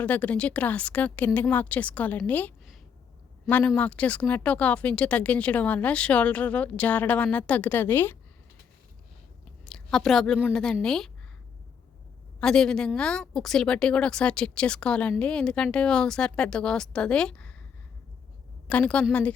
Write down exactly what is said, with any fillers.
దగ్గర నుంచి క్రాస్గా కిందకి మార్క్ చేసుకోవాలండి. మనం మార్క్ చేసుకున్నట్టు ఒక హాఫ్ ఇంచు తగ్గించడం వల్ల షోల్డర్ జారడం అన్నది తగ్గుతుంది, ఆ ప్రాబ్లం ఉండదండి. అదేవిధంగా ఉక్సిల్ పట్టి కూడా ఒకసారి చెక్ చేసుకోవాలండి, ఎందుకంటే ఒకసారి పెద్దగా వస్తుంది కానీ కొంతమందికి